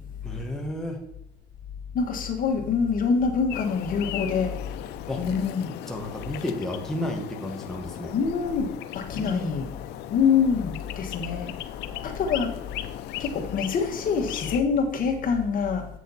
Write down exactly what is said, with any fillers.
へえ。なんかすごい、うん、いろんな文化の融合で、あ、うん、じゃあなんか見てて飽きないって感じなんですね。うん、飽きない、うん、ですね。あとは結構珍しい自然の景観が